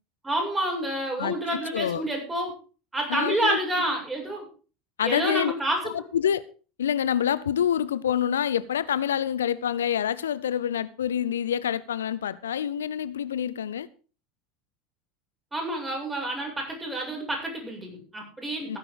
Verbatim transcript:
ஆமாங்க. உன்கிட்டலாம் அப்படிலாம் அச்சச்சோ! பேச முடியாது போ. அது தமிழ் அதாவது ஆளு தான். ஏதோ ஏதோ அதாவது நம்ம காசு புது இல்லங்க நம்மலாம் புது ஊருக்கு போணும்னா, எப்படா தமிழ் ஆளுங்க கிடைப்பாங்க, யாராச்சும் ஒருத்தர் நட்பு ரீதியா கிடைப்பாங்களான்னு பார்த்தா, இவங்க என்னன்னா இப்படி பண்ணியிருக்காங்க. ஆமாங்க. அவங்க அதனால பக்கத்து அது வந்து பக்கத்து பில்டிங். அப்படியே